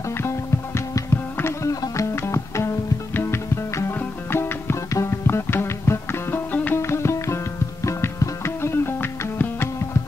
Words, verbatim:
(no speech)